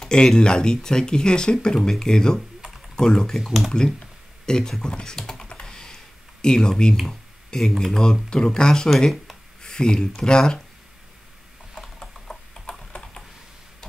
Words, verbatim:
en la lista equis ese, pero me quedo con los que cumplen esta condición. Y lo mismo, en el otro caso es filtrar